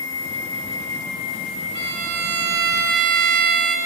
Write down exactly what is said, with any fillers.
(no speech)